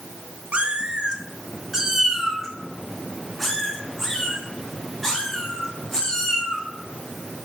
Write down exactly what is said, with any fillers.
(no speech)